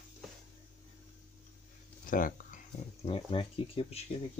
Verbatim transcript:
Так, мягкие кепочки такие.